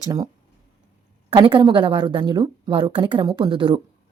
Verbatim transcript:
వచనము. కనికరము గలవారు ధన్యులు, వారు కనికరము పొందుదురు.